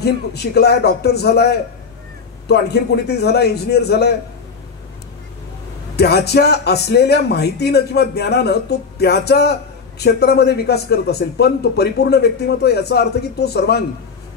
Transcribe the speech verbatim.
आणखीन शिकलाय, डॉक्टर झालाय, तो आणखीन कोणीतरी झालाय, इंजिनियर झालाय, त्याच्या असलेल्या माहितीनं किंवा ज्ञानानं तो त्याच्या क्षेत्रामध्ये विकास करत असेल, पण तो परिपूर्ण व्यक्तिमत्व याचा अर्थ की तो सर्वांगी